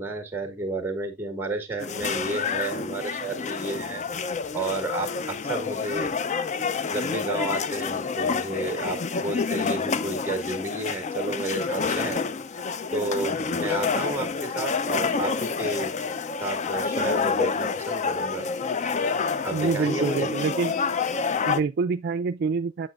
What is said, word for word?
नए शहर के बारे में कि हमारे शहर में ये है, हमारे शहर में ये है। और आप अक्सर मुझे जब भी गाँव आते हैं तो मुझे आप बोलते हैं कि कोई क्या ज़िंदगी है, चलो मेरे साथ है। तो मैं आता हूँ आपके साथ और आप ही के साथ शहर में देखना पसंद करूँगा। आप दिखाएँगे मुझे? बिल्कुल, बिल्कुल दिखाएँगे, क्यों नहीं दिखाएँ